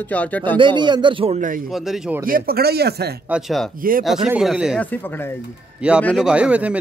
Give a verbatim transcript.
चार चार टांका नहीं, नहीं अंदर छोड़ना है, ये अंदर ही छोड़ ये पकड़ा ही ऐसा है। अच्छा ये ऐसे पकड़ा है, ऐसे पकड़ा है ये। ये आप लोग आए हुए थे?